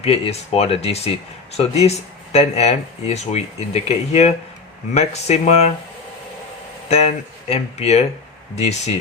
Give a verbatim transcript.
here is for the D C. So this ten amp is we indicate here maximum ten ampere D C.